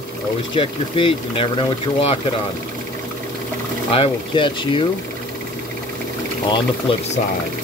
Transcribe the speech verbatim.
Always check your feet. You never know what you're walking on. I will catch you on the flip side.